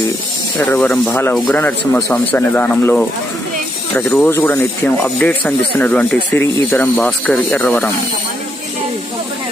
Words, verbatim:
ఎర్రవరం బాల ఉగ్ర నరసింహస్వామి సన్నిధానంలో ప్రతిరోజు కూడా నిత్యం అప్డేట్స్ అందిస్తున్నటువంటి సిరి ఈతరం భాస్కర్ ఎర్రవరం.